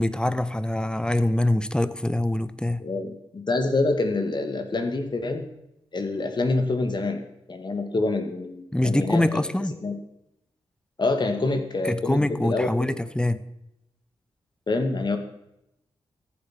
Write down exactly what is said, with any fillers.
بيتعرف على ايرون مان ومش طايقه في الاول وبتاع. انت عايز افهمك ان ال- الافلام دي، فاهم؟ الافلام دي مكتوبه من زمان، يعني هي مكتوبه من مش دي الثمانينات كوميك او اصلا؟ التسعينات. اه كانت كوميك، كانت كوميك كوميك بوك الاول. واتحولت افلام. فاهم يعني.